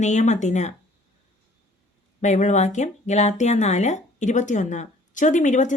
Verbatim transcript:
നിയമത്തിന്. ബൈബിൾ വാക്യം ഗലാത്യ നാല് ഇരുപത്തിയൊന്ന്. ചോദ്യം ഇരുപത്തി